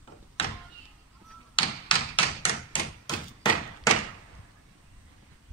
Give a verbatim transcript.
(no speech)